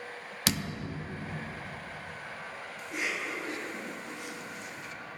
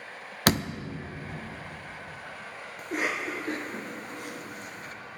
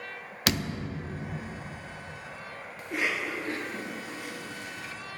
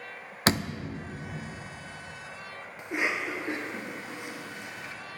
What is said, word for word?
(no speech)